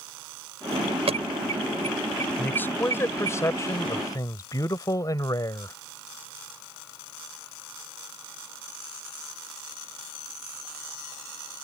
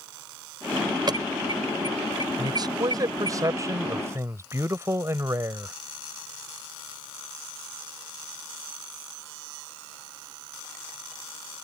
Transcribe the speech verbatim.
An exquisite perception of things beautiful and rare.